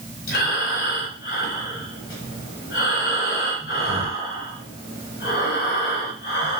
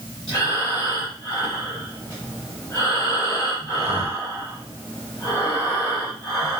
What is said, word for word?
(no speech)